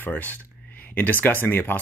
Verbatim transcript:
First, in discussing the Apostle